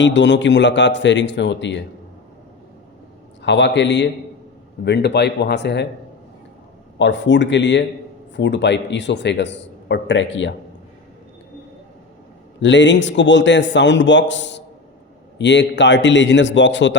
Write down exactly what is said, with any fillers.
दोनों की मुलाकात फेरिंग्स में होती है। हवा के लिए विंड पाइप वहाँ से है और फूड के लिए फूड पाइप ईसोफेगस और ट्रैकिया। लेरिंग्स को बोलते हैं साउंड बॉक्स। ये एक कार्टिलेजिनस बॉक्स होता है।